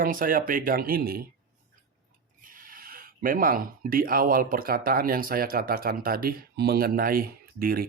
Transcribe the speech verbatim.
yang saya pegang ini, memang di awal perkataan yang saya katakan tadi mengenai diri